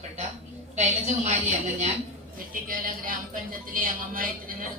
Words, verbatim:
ശൈലജകുമാരിയാണ് ഞാൻ. വെട്ടിക്കര ഗ്രാമപഞ്ചായത്തിലെ അംഗമായി തിരഞ്ഞെടുക്കപ്പെട്ട